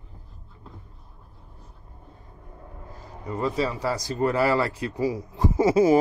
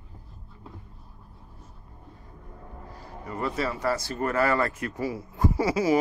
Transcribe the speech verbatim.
Eu vou tentar segurar ela aqui com, com o